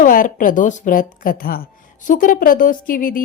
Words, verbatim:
शुक्रवार प्रदोष व्रत कथा। शुक्र प्रदोष की विधि।